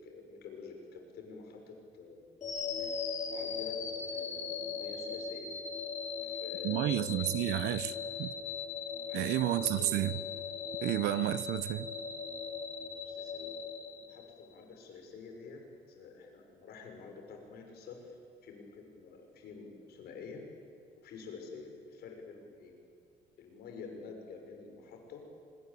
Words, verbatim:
كانت بتبني محطة معالجة مياه ثلاثية في مية ثلاثية عاش. ايه مواد ثلاثية؟ ايه بقى المية الثلاثية؟ بص يا سيدي، محطة المعالجة الثلاثية ديت احنا مراحل المعالجة بتاعت مية الصرف في ممكن في ثنائية وفي ثلاثية. الفرق بينهم ايه؟ المية الناتجة من المحطة